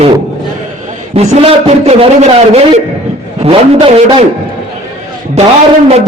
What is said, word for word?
இஸ்லாத்திற்கு வருகிறார்கள். வந்தவுடன் தாருன்